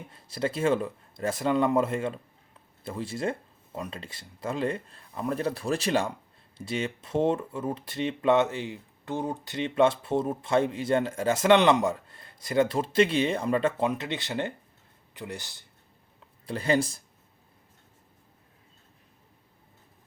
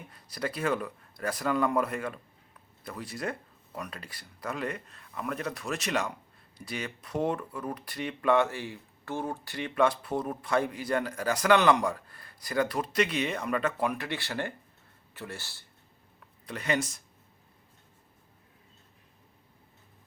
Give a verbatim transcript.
সেটা কী হলো, rational number হয়ে গেল। তো হুইচ ইজ এ কন্ট্রাডিকশন। তাহলে আমরা যেটা ধরেছিলাম যে ফোর রুট থ্রি প্লাস এই two root three plus four root five is an rational number, সেটা ধরতে গিয়ে আমরা একটা কন্ট্রাডিকশানে চলে এসেছি। তাহলে হেন্স